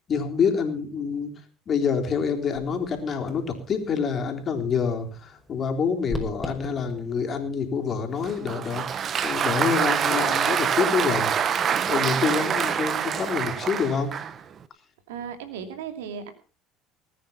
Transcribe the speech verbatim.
Nhưng không biết anh ừm, bây giờ theo em thì anh nói một cách nào, anh nói trực tiếp hay là anh cần nhờ và bố mẹ vợ anh hay là người anh gì của vợ nói để để để anh, anh nói trực tiếp với vợ. Ừ, mình tư vấn cái, cái pháp này một xíu được không? À, em nghĩ cái này thì